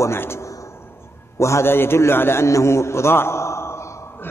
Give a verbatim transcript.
ومات، وهذا يدل على أنه ضاع